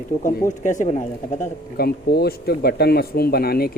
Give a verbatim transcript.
तो कंपोस्ट कैसे बनाया जाता है बता सकते हैं? कंपोस्ट बटन मशरूम बनाने के